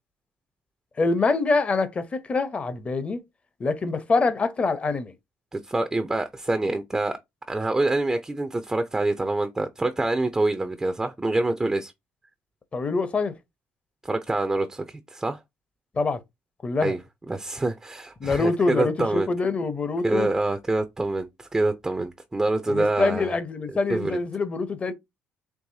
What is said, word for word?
المانجا انا كفكره عجباني، لكن بتفرج اكتر على الانمي. تتفرج يبقى ثانية انت. انا هقول انمي اكيد انت اتفرجت عليه، طالما انت اتفرجت على انمي طويل قبل كده صح، من غير ما تقول اسم. طويل وقصير. اتفرجت على ناروتو اكيد صح. طبعا كلها. ايوه بس. ناروتو كده وناروتو اطمنت. شيبودن وبوروتو. كده اه كده اطمنت كده اطمنت ناروتو ده. ومستني الاجزاء، مستني فيفوريت. ينزلوا بوروتو تاني.